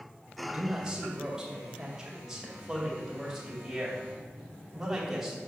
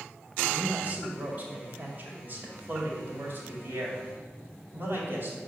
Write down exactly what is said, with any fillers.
We have sea ropes manufactured and floating at the mercy of the air. What I guess